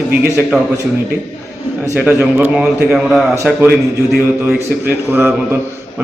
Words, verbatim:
biggest একটা opportunity, সেটা জঙ্গলমহল থেকে আমরা আশা করিনি, যদিও তো এক্সেপ্ট করার মতন